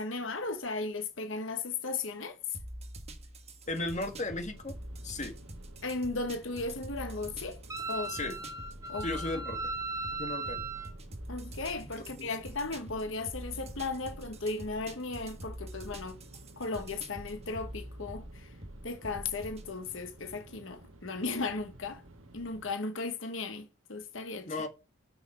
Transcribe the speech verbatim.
nevar, o sea, y les pegan las estaciones. En el norte de México, sí. ¿En donde tú vives en Durango, sí? ¿O... Sí. Okay. Sí, yo soy del norte. Soy norte. Ok, porque mira que también podría ser ese plan de pronto irme a ver nieve, porque pues bueno, Colombia está en el trópico de Cáncer, entonces pues aquí no, no nieva nunca, y nunca, nunca he visto nieve, entonces estaría chido. No,